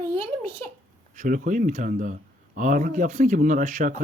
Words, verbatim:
Yeni bir şey. Şöyle koyayım bir tane daha. Ağırlık yapsın ki bunlar aşağı kay.